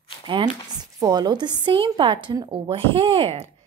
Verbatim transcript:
and follow the same pattern over here.